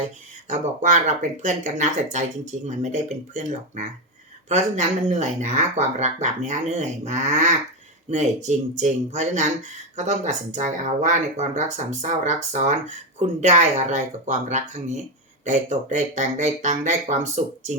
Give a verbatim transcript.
เราบอกว่าเราเป็นเพื่อนกันนะแต่ใจจริงๆมันไม่ได้เป็นเพื่อนหรอกนะเพราะฉะนั้นมันเหนื่อยนะความรักแบบนี้เหนื่อยมากเหนื่อยจริงๆเพราะฉะนั้นก็ต้องตัดสินใจเอาว่าในความรักสามเศร้ารักซ้อนคุณได้อะไรกับความรักครั้งนี้ได้ตกได้แต่งได้ตังได้ความสุขจริง